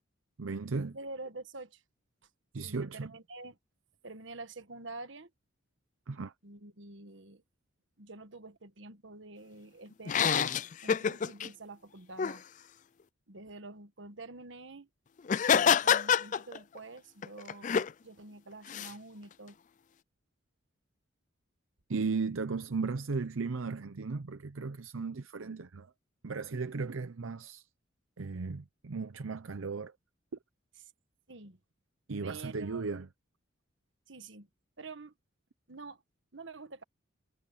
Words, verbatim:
veinte, Desde los dieciocho. Sí, yo dieciocho. terminé, terminé la secundaria Ajá. y yo no tuve este tiempo de esperar hasta que empieza la facultad, no. Desde los cuando terminé, un poquito después, yo, yo tenía clase en la uni y todo. ¿Y te acostumbraste al clima de Argentina? Porque creo que son diferentes, ¿no? Brasil creo que es más, eh, mucho más calor Sí, y bastante pero lluvia. sí, sí, pero no, no me gusta